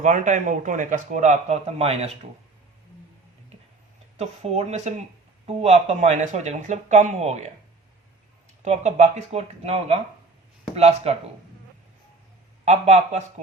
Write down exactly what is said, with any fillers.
One time out होने का score आपका होता है माइनस टू। तो फोर में से टू आपका माइनस हो जाएगा, मतलब कम हो गया, तो आपका बाकी स्कोर कितना होगा, प्लस का टू। अब आपका स्कोर